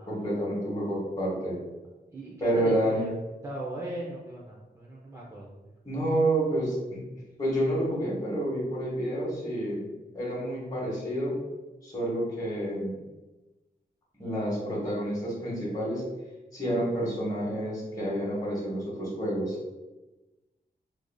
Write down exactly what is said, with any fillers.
completamente fue por parte. ¿Y qué te Pero dijo era, ella? ¿Estaba bueno? ¿Qué onda? Porque no, no me acuerdo. no, pues, pues yo no lo jugué, pero vi por ahí videos y era muy parecido, solo que las protagonistas principales sí eran personajes que habían aparecido en los otros juegos.